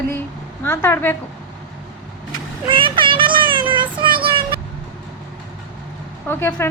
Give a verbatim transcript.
ಮಾತಾಡಬೇಕು. Okay friends.